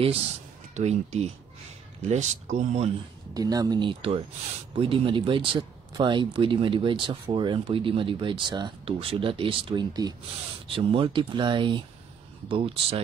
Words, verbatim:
is twenty. Least common denominator. Pwede ma-divide sa five, pwede ma-divide sa four, and pwede ma-divide sa two. So that is twenty. So multiply both sides.